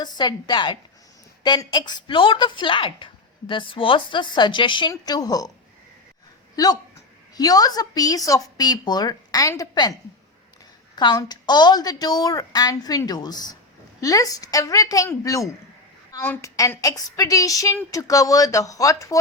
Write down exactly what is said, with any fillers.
said that, then explore the flat. This was the suggestion to her. Look, here's a piece of paper and a pen. Count all the doors and windows. List everything blue. Count an expedition to cover the hot water.